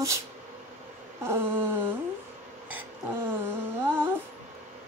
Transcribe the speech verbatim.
Uh, uh, uh.